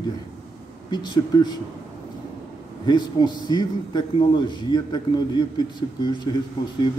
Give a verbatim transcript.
Pitch-Push. Responsive Tecnologia, tecnologia Pitch-Push, responsive